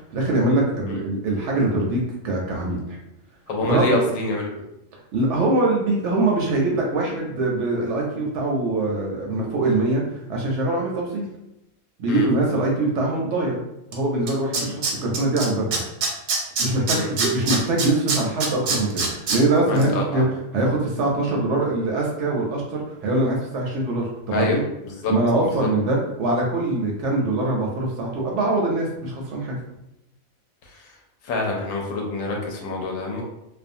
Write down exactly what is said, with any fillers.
في الاخر يعمل لك ال- الحاجه اللي ترضيك ك- كعميل. طب هما ليه برغم قاصدين يعملوا كده؟ لا، هو اللي بي- هم مش هيجيب لك واحد بالاي كيو بتاعه آه، فوق ال مية عشان شغال عامل توصيل. بيجيب له امم. ناس الاي كيو بتاعهم ضايع. هو بالنسبه له واحد بيحط الكرتونه دي على الباب بس، مش محتاج مش محتاج يصرف على حد اكتر من كده. لان ده مثلا هياخد كام؟ اه. هياخد في الساعه اتناشر دولار، اللي اذكى والاشطر هيقول انا عايز في الساعه عشرين دولار. طب ما ليه؟ ايوه ما انا بالظبط اوفر بالظبط. من ده، وعلى كل كام دولار انا بوفره في ساعته ابقى اعوض الناس، مش خسران حاجه. فعلا احنا المفروض نركز في الموضوع ده.